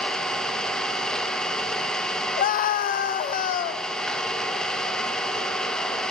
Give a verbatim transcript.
(no speech)